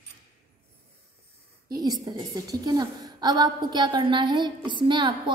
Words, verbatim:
ये इस तरह से, ठीक है ना। अब आपको क्या करना है, इसमें आपको